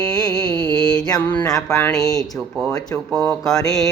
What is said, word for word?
જમના પાણી છુપો છુપો કરે